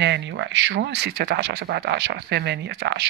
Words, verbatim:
اثنان وعشرون ستة عشر سبعة عشر ثمانية عشر